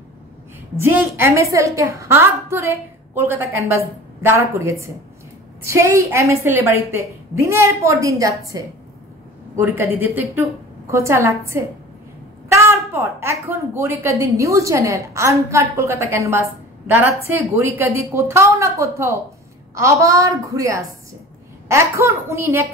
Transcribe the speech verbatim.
যেই এমএসএল কে হাত ধরে কলকাতা ক্যানভাস দাঁড়া করিয়েছে, সেই এমএসএল এর বাড়িতে দিনের পর দিন যাচ্ছে। গরিকা দিদির তো একটু খোঁচা লাগছে। তারপর এখন গরিকা দি news channel uncut Kolkata canvas দাঁড়াচ্ছে। গরিকা দি কোথাও না কোথাও আবার ঘুরে আসছে। এখন উনি